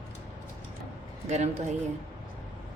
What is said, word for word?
गरम तो है ही है।